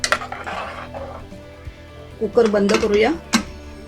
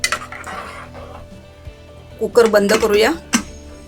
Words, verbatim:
cooker बंद करूया